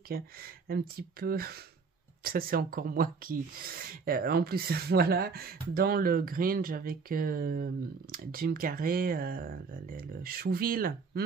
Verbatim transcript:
un petit peu... Ça, c'est encore moi qui... Euh, en plus, voilà, dans le Grinch avec euh, Jim Carrey, euh, le, le Chouville, hmm